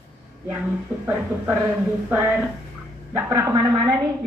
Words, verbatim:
yang super super duper nggak pernah kemana-mana nih